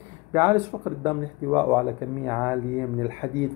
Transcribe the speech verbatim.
بيعالج فقر الدم لاحتوائه على كمية عالية من الحديد